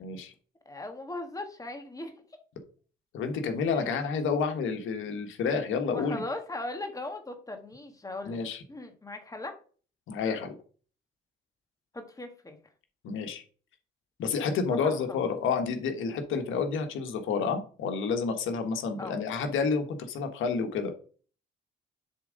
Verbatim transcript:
ماشي. آه، ما بهزرش عادي يعني. طب انت كملي، انا جعان عايز اقوم اعمل الف- الفراخ، يلا ما قولي. خلاص هقول لك اهو، ما توترنيش. هقول لك ماشي. معاك حلة، معايا حل. حط فيها فراخ. ماشي. بس حته موضوع بصل وتوم. الزفاره، اه دي, دي الحته اللي في الاول دي هتشيل الزفاره، اه ولا لازم اغسلها مثلا؟ اه يعني حد قال لي ممكن تغسلها بخل وكده.